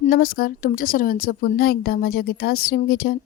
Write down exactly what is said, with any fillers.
नमस्कार, तुमच्या सर्वांचं पुन्हा एकदा माझ्या गीता स्ट्रीम किचन